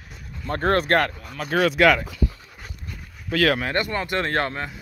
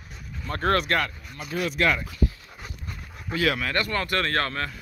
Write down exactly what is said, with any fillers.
My girls got it. My girls got it. But yeah, man, that's what I'm telling y'all, man.